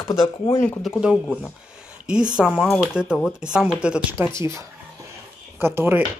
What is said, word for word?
к подоконнику, да куда угодно. И сама вот это вот, и сам вот этот штатив, который